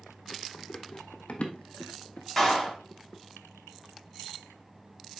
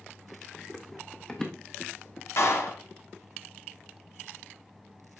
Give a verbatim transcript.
(no speech)